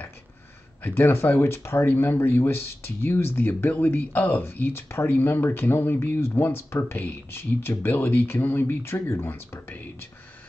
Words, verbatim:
Identify which party member you wish to use the ability of. Each party member can only be used once per page. Each ability can only be triggered once per page.